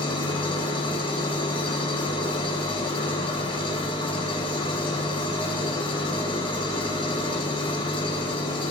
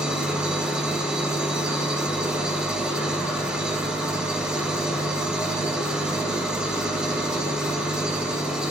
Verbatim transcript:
(no speech)